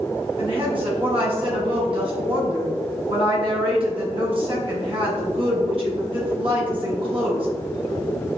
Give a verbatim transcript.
And hence, if what I said above dost wonder, when I narrated that no second had the good which in the fifth light is enclosed,